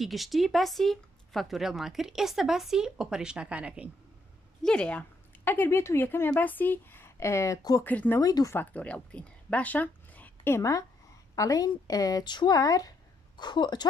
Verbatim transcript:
گشتی باسی فاکتۆریەڵمان کرد ئێستا باسی ئۆپەرێشنەکانەکەین لێرەیە ئەگەر بێت و یەکەمە باسی کۆکردنەوەی دوو فاکتۆریال بکەین باشە ئێمە ئەڵێن چوار